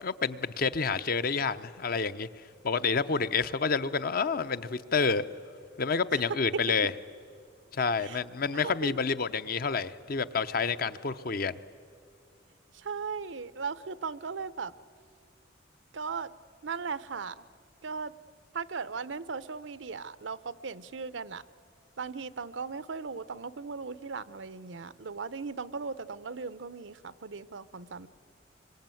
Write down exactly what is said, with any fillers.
ก็เป็นเป็นเคสที่หาเจอได้ยากนะอะไรอย่างนี้ปกติถ้าพูดถึง X เขาก็จะรู้กันว่าเออมันเป็นทวิตเตอร์หรือไม่ก็เป็นอย่างอื่นไปเลยใช่มันมันไม่ค่อยมีบริบทอย่างนี้เท่าไหร่ที่แบบเราใช้ในการพูดคุยกันใช่แล้วคือตองก็เลยแบบก็นั่นแหละค่ะก็ถ้าเกิดว่าเล่นโซเชียลมีเดียเราเขาเปลี่ยนชื่อกันอะบางทีตองก็ไม่ค่อยรู้ตองก็เพิ่งมารู้ที่หลังอะไรอย่างเงี้ยหรือว่าบางทีตองก็รู้แต่ตองก็ลืมก็มีค่ะพอดีพอความจ